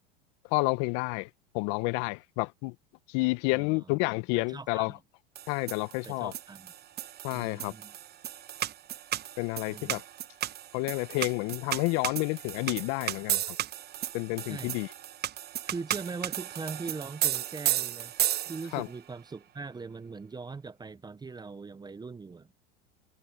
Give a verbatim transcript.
พ่อร้องเพลงได้ผมร้องไม่ได้แบบคีย์เพี้ยนทุกอย่างเพี้ยนแต่เราใช่แต่เราแค่ชอบใช่ครับเป็นอะไรที่แบบเขาเรียกอะไรเพลงเหมือนทำให้ย้อนไปนึกถึงอดีตได้เหมือนกันครับเป็นเป็นสิ่งที่ดีคือเชื่อไหมว่าทุกครั้งที่ร้องเพลงแก้นี่นะที่รู้สึกมีความสุขมากเลยมันเหมือนย้อนกลับไปตอนที่เรายังวัยรุ่นอยู่อ่ะ